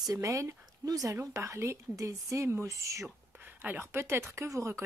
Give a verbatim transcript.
semaine, nous allons parler des émotions. Alors peut-être que vous reconnaissez